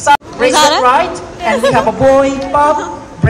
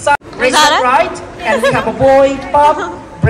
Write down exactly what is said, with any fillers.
So, raise it right, and we have a boy, Bob.